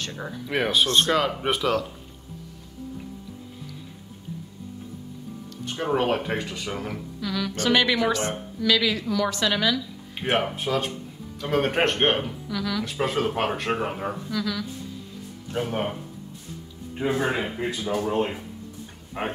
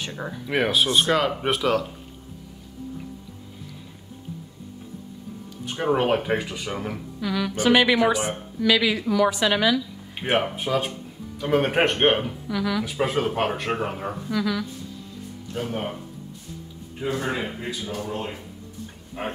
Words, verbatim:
sugar. Yeah, so it's got just a, it's got a real light taste of cinnamon. Mm-hmm. So maybe more, maybe more cinnamon. Yeah, so that's, I mean, it tastes good, mm-hmm. especially the powdered sugar on there. Mm-hmm. And the two ingredient pizza dough really